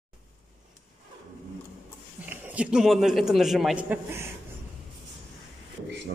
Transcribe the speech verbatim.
Я думала, это нажимать.